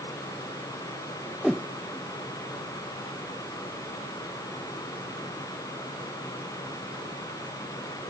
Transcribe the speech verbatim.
(no speech)